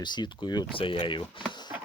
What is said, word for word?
Сіткою цією